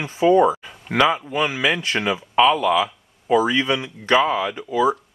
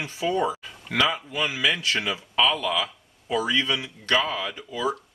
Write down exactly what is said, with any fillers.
four. Not one mention of Allah or even God or